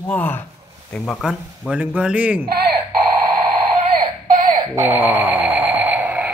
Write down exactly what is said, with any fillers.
Wah, tembakan baling-baling. Wah.